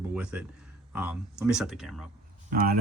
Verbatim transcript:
with it. Um, let me set the camera up. All right.